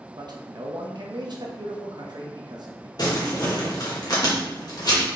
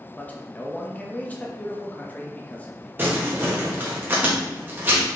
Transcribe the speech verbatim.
but no one can reach that beautiful country because of